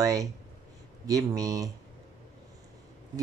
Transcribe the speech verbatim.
Give me